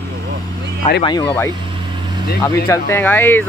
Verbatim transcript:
अरे भाई होगा भाई। अभी चलते हैं गाइस।